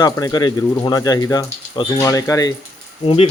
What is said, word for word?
ਆਪਣੇ ਘਰੇ ਜ਼ਰੂਰ ਹੋਣਾ ਚਾਹੀਦਾ, ਪਸ਼ੂਆਂ ਵਾਲੇ ਘਰੇ। ਉਹ ਵੀ